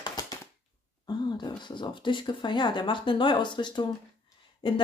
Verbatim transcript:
Ah, das ist auf dich gefallen. Ja, der macht eine Neuausrichtung